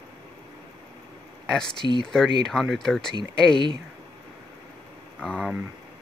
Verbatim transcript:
S T thirty-eight hundred thirteen A. Um,